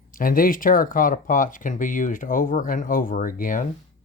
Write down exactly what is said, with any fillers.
And these terracotta pots can be used over and over again.